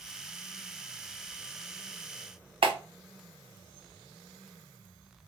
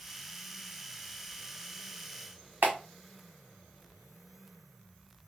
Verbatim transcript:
(no speech)